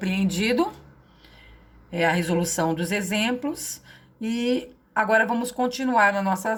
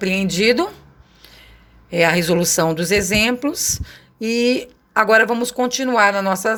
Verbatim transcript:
compreendido é, a resolução dos exemplos e agora vamos continuar na nossa